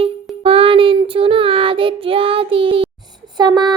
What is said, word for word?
వాణించును ఆదిత్యాది సమా